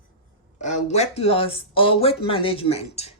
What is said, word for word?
uh, wet loss or wet management.